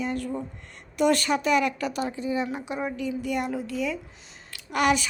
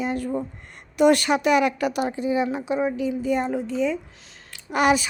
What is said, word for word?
আসবো। তোর সাথে আর একটা তরকারি রান্না করো, ডিম দিয়ে আলু দিয়ে। আর